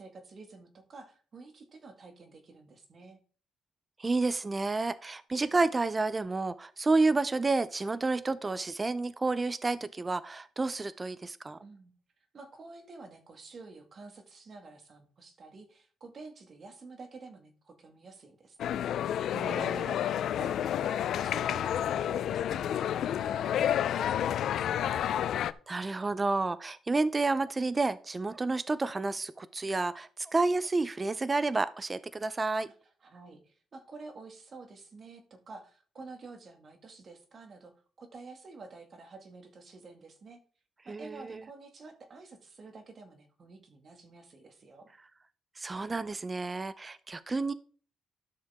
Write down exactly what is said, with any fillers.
生活リズムとか雰囲気っていうのを体験できるんですね。いいですね。短い滞在でも、そういう場所で地元の人と自然に交流したいときは、どうするといいですか？うん。まあ、公園ではね、こう周囲を観察しながら散歩したり、こうベンチで休むだけでもね、こう興味やすいんですね。で、あとはこう音楽やね、自然の音を聞きながらね、気分転換もできるんですよ。なるほど。イベントやお祭りで地元の人と話すコツや使いやすいフレーズがあれば教えてください。はい。まあ、これ美味しそうですねとか、この行事は毎年ですかなど、答えやすい話題から始めると自然ですね。へまあ、笑顔でえ。こんにちはって挨拶するだけでもね、雰囲気に馴染みやすいですよ。そうなんですね。逆に